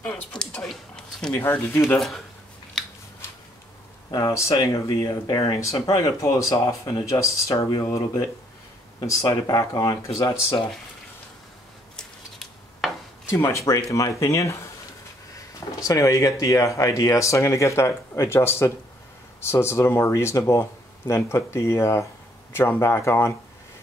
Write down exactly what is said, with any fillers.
That's pretty tight. It's going to be hard to do the uh, setting of the uh, bearing, so I'm probably going to pull this off and adjust the star wheel a little bit and slide it back on, because that's uh, too much brake in my opinion. So anyway, you get the uh, idea. So I'm going to get that adjusted so it's a little more reasonable, then put the uh, drum back on.